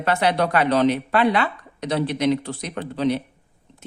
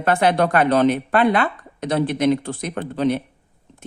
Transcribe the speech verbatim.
Pastaj do kaloni pa lak e do ngjitteni këtu sipër të bëni